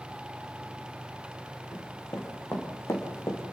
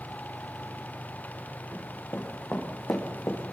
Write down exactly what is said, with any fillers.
(no speech)